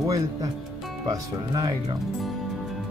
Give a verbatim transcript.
vuelta, paso el nylon,